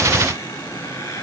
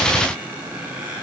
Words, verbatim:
(no speech)